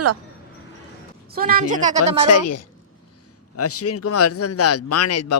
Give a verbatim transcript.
બોલો શું નામ છે કાકા તમારું? અશ્વિન કુમાર હરસનદાસ બાણેજ બાપુ.